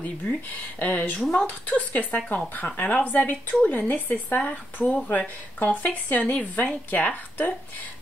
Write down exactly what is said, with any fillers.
Au début, euh, je vous montre tout ce que ça comprend. Alors, vous avez tout le nécessaire pour euh, confectionner vingt cartes.